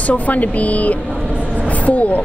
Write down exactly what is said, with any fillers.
So fun to be fooled.